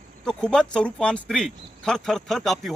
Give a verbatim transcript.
તો ખૂબ જ સ્વરૂપવાન સ્ત્રી થર થર થર કાપતી